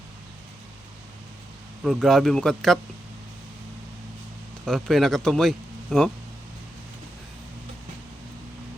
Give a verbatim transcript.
Pero grabe mo kat-kat. Tapos pinakatumoy. No?